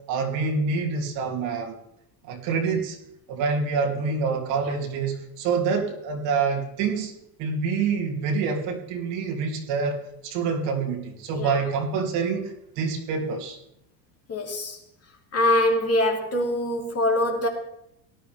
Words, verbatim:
or we need some uh, uh, credits when we are doing our college days, so that uh, the things will be very effectively reach their student community, so by Yeah. compulsory these papers. Yes, and we have to follow the